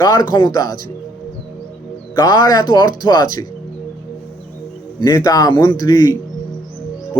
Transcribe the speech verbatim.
কার ক্ষমতা আছে, কার এত অর্থ আছে, নেতা মন্ত্রী